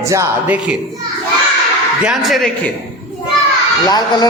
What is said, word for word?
जा देखिए ध्यान से देखिए लाल कलर